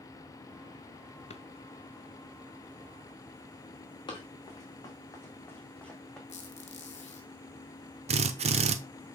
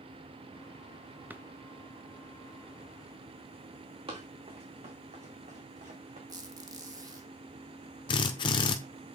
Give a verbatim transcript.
(no speech)